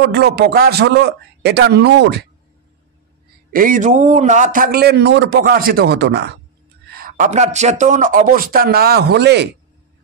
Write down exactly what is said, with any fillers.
উঠলো, প্রকাশ হলো, এটা নূর। এই রু না থাকলে নূর প্রকাশিত হতো না। আপনার চেতন অবস্থা না হলে